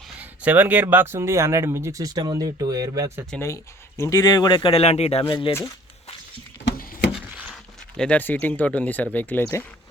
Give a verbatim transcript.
Seven gear box ఉంది, hundred music system ఉంది, two air bags వచ్చినాయి. ఇంటీరియర్ కూడా ఎక్కడ ఎలాంటి డ్యామేజ్ లేదు. లెదర్ సీటింగ్ తోటి ఉంది సార్ వెహికల్ అయితే.